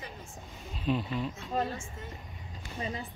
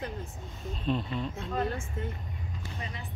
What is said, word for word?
Buenas